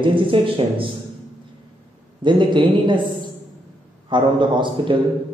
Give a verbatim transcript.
disinfections. Then the cleanliness around the hospital